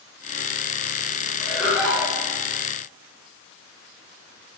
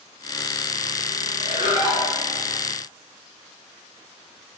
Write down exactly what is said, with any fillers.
(no speech)